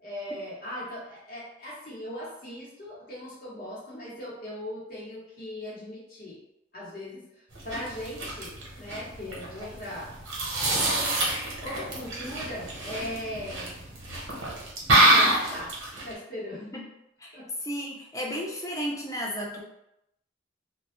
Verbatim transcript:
É, ah, então, é, é assim, eu assisto, tem uns que eu gosto, mas eu, eu tenho que admitir, às vezes, pra gente, né, que é de outra, outra cultura, é. Tá, tá esperando. Sim, é bem diferente, né, as